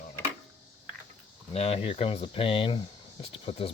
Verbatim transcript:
Now here comes the pain, just to put this